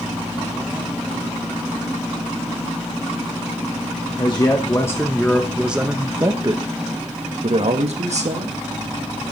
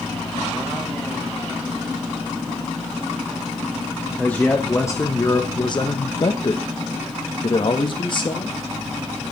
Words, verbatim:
As yet, Western Europe was uninfected. Would it always be so?